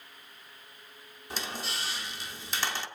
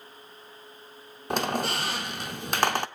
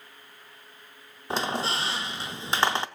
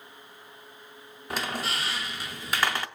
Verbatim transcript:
(no speech)